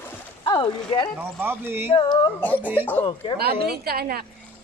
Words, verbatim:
Oh, you get it? No bubbling. No. No bubbling. Oh, bubbling ka, anak.